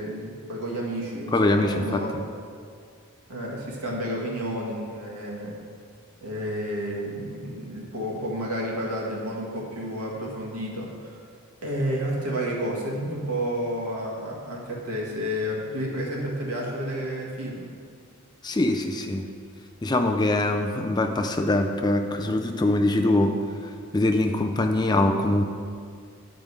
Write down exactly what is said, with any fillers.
poi con gli amici Poi con gli amici infatti. si, eh, si scambia le opinioni, eh, eh, può, può magari parlare in modo un po' più approfondito e altre varie cose, un po' a- a- anche a te, se per esempio a te piace vedere film. Sì, sì, sì. Diciamo che è un un bel passatempo, ecco, soprattutto come dici tu, vederli in compagnia o comunque